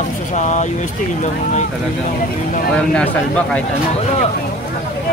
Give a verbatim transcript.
Sa U S T, ilang may talagang walang nasalba kahit ano.